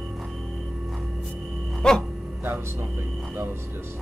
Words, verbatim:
Oh! That was nothing. That was just...